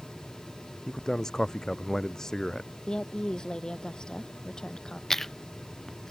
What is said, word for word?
He put down his coffee cup and lighted the cigarette. The at ease, Lady Augusta, returned Cobb.